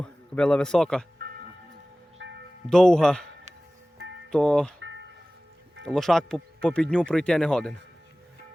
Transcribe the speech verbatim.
кобила висока, довга, то лошак по, по підню пройти не годен.